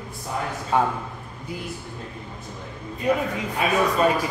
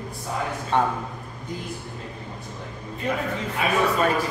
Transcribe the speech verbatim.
Um, the field of view feels like